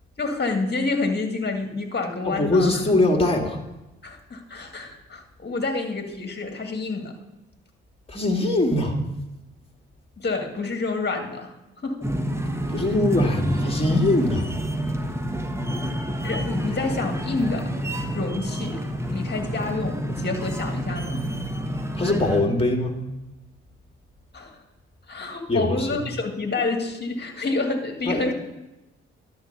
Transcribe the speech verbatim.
就很接近很接近了，你你拐个它不会是弯呢。塑料袋吧？我再给你个提示，它是硬的，它是硬的，对，不是这种软的。不是那种软，它是硬的。人，你在想硬的容器离开家用，结合想一下呢？它是保温杯吗？也不是。保温杯和手提袋的区有很离它很